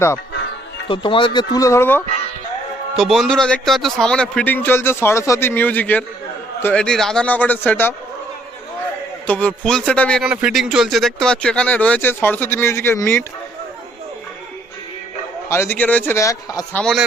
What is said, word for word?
Setup, তো তোমাদেরকে তুলে ধরবো। তো বন্ধুরা দেখতে পাচ্ছ সামনে ফিটিং চলছে সরস্বতী মিউজিকের। তো এটি রাধানগরের সেটআপ, তো ফুল সেটআপই এখানে ফিটিং চলছে। দেখতে পাচ্ছ এখানে রয়েছে সরস্বতী মিউজিকের মিট, আর এদিকে রয়েছে র্যাক, আর সামনে